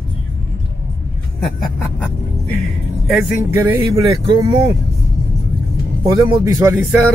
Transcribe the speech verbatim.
Es increíble cómo podemos visualizar